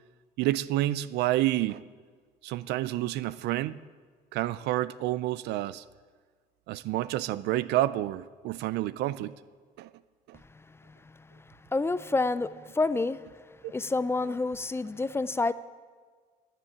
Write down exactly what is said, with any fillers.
It explains why sometimes losing a friend can hurt almost as as much as a breakup or, or family conflict. A real friend, for me, is someone who sees different sides